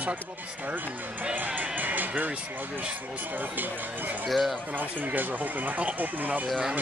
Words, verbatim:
Talk about the start and very sluggish, slow start for you guys. And yeah. And also you guys are hoping, opening up. Yeah.